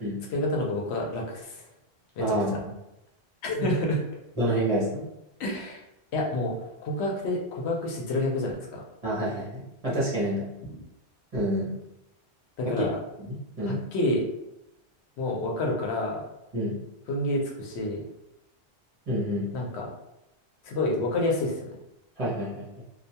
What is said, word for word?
うん、使い方の方が僕は楽です。めちゃくちゃ。ああ、どの辺がですか？いや、もう、告白で、告白してゼロひゃくじゃないですか。あ、はいはいはい。まあ確かになんか、うん。だけだから、はうん。っきり、もう分かるから、うん。踏ん切りつくし、うんうん。なんか、すごい分かりやすいですよね。はいはいはい。